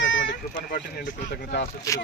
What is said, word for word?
కృపను బట్టి నేను కృతజ్ఞత